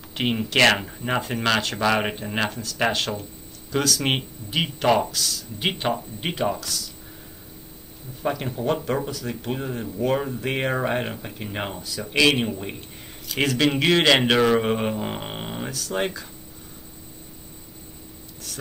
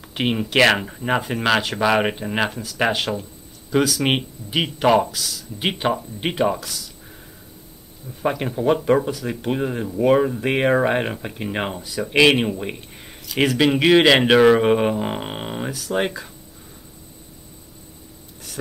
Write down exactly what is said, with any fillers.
Tin can, nothing much about it and nothing special. Goose meat detox. Detox. Detox. Fucking for what purpose they put the word there, I don't fucking know. So anyway, it's been good, and uh, it's like